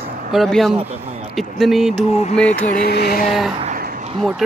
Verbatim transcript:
और अभी हम इतनी धूप में खड़े हुए हैं मोटर